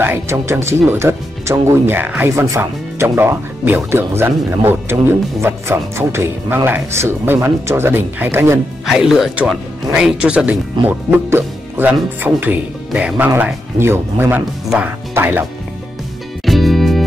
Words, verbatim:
tại trong trang trí nội thất trong ngôi nhà hay văn phòng. Trong đó, biểu tượng rắn là một trong những vật phẩm phong thủy mang lại sự may mắn cho gia đình hay cá nhân. Hãy lựa chọn ngay cho gia đình một bức tượng rắn phong thủy để mang lại nhiều may mắn và tài lộc.